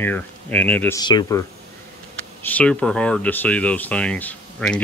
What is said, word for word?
here, and it is super super hard to see those things and